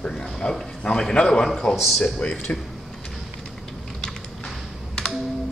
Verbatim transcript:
Bring that one out. And I'll make another one called Sit Wave two.